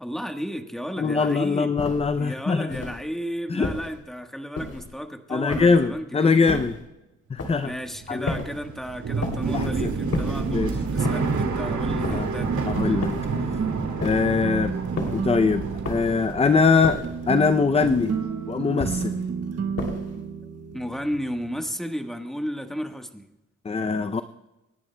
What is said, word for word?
الله عليك يا ولد يا الله الله الله الله لعيب. الله يا ولد يا الله. لعيب، لا لا انت خلي بالك مستواك انا اتطور من زمان جامد انا كتير. جامد. ماشي كده حبيبي. كده انت كده انت نقطة ليك، انت بقى دورك ماشي. تسألني انت، قول لي هبدأ بمين. هقول لك. آه طيب. آه انا انا مغني وممثل. مغني وممثل، يبقى نقول تامر حسني. آه غ-